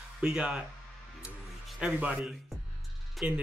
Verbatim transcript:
We got everybody in